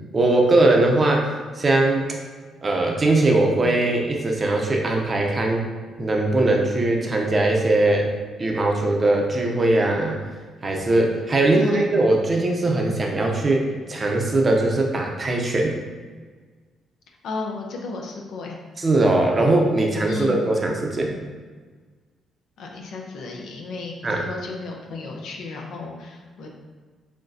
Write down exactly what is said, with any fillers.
我我个人的话，像呃近期我会一直想要去安排看能不能去参加一些羽毛球的聚会啊，还是还有另外一个我最近是很想要去尝试的，就是打泰拳。哦，我这个我试过诶。是哦，然后你尝试了多长时间呃，一下子而已，因为之后啊？就没有朋友去，然后我